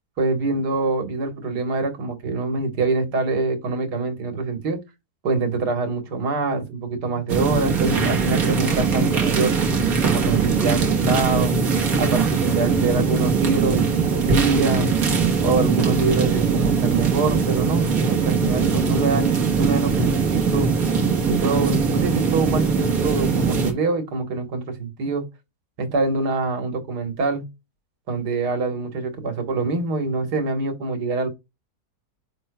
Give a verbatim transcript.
pues viendo, viendo el problema era como que no me sentía bien estable económicamente en otro sentido, pues intenté trabajar mucho más, un poquito más de horas, entonces al final pues mi casa anterior como que me sentía asustado, aparte quería leer algunos libros que quería, o algunos libros de cómo estar mejor, pero no, porque al final pues, no me dan, no me dan lo que necesito, yo no sé si todo mal, yo todo como que leo y como que no encuentro sentido, me está viendo una, un documental donde habla de un muchacho que pasó por lo mismo y no sé, me ha miedo como llegar al